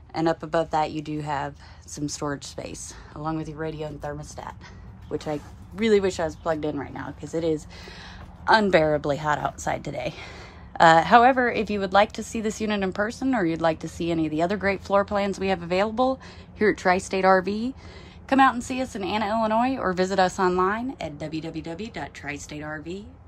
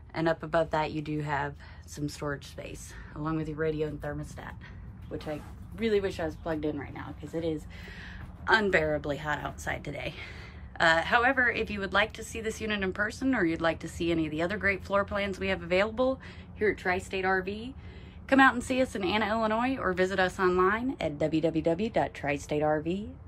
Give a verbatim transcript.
And up above that, you do have some storage space, along with your radio and thermostat, which I really wish I was plugged in right now because it is unbearably hot outside today. Uh, however, if you would like to see this unit in person, or you'd like to see any of the other great floor plans we have available here at Tri-State R V, come out and see us in Anna, Illinois, or visit us online at w w w dot tri state r v